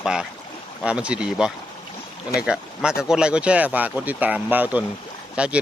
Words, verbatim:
ป่าว่ามันสิดีบ่ยังไงก็มากกับกดไลค์กดแชร์ฝากกดติดตามบ่าวต้นชาวจีน